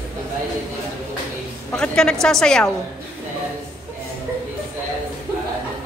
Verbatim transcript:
Bakit ka nagsasayaw?